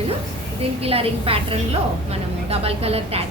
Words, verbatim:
దీనికి ఇలా ring pattern లో మనము డబల్ కలర్ ట్యాగ్